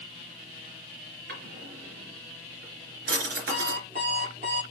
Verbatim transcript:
(no speech)